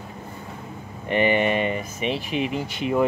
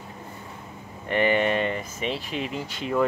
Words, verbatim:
É cento e vinte e oito